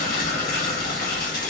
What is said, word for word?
(no speech)